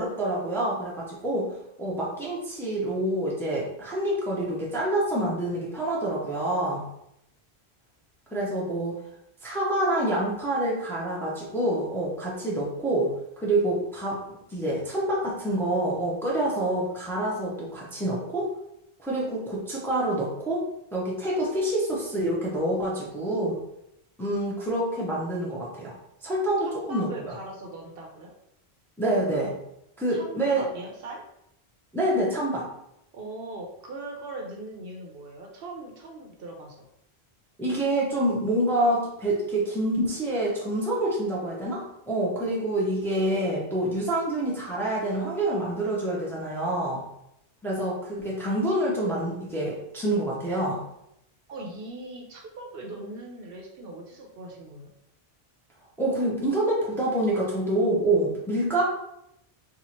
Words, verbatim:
있더라고요. 그래가지고 어, 막김치로 이제 한입 거리로 이렇게 잘라서 만드는 게 편하더라고요. 그래서 뭐 사과랑 양파를 갈아가지고 어, 같이 넣고, 그리고 밥 이제 찬밥 같은 거 어, 끓여서 갈아서 또 같이 넣고, 그리고 고춧가루 넣고 여기 태국 피쉬 소스 이렇게 넣어가지고 음 그렇게 만드는 것 같아요. 설탕도 조금 찬밥을 넣고요. 갈아서 넣는다고요? 네네. 그 찬밥 왜 아니에요? 쌀? 네네 찬밥. 어, 그거를 넣는 이유는 뭐예요? 처음 처음 들어봐서. 이게 좀 뭔가 배- 이렇게 김치에 점성을 준다고 해야 되나? 어, 그리고 이게 또 유산균이 자라야 되는 환경을 만들어줘야 되잖아요. 그래서 그게 당분을 좀 만, 이게 주는 것 같아요. 어, 이 찬밥을 넣는 레시피는 어디서 구하신 거예요? 어, 그 인터넷 보다 보니까 저도, 어, 밀가?